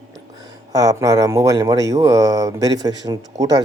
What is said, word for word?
আপনার mobile number you verification code